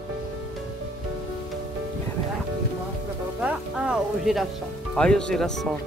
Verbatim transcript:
Pra colocar. Ah, o girassol. Olha o girassol.